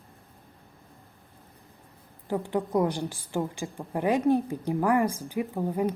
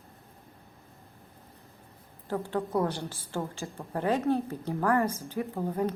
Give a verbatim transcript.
Тобто кожен стовпчик попередній піднімаю за дві половинки.